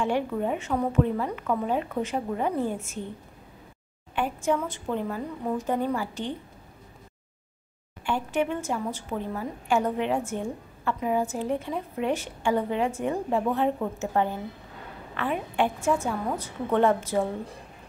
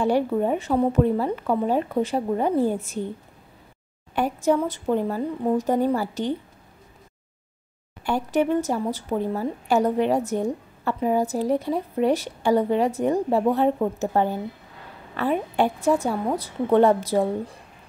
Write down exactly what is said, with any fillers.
চালের গুঁড়ার সমপরিমাণ কমলার খোসা গুঁড়া নিয়েছি, এক চামচ পরিমাণ মুলতানি মাটি, এক টেবিল চামচ পরিমাণ অ্যালোভেরা জেল, আপনারা চাইলে এখানে ফ্রেশ অ্যালোভেরা জেল ব্যবহার করতে পারেন, আর এক চা চামচ গোলাপ জল।